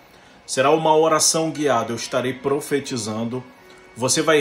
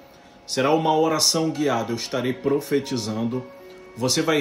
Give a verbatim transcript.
Será uma oração guiada, eu estarei profetizando. Você vai